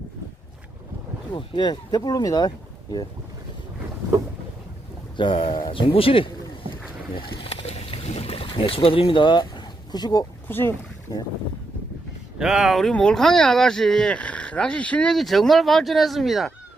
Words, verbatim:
예, 대불로입니다. 예. 자, 정보실이. 예. 예, 축하드립니다. 푸시고, 푸세요. 예. 자, 우리 몰캉이 아가씨, 낚시 실력이 정말 발전했습니다.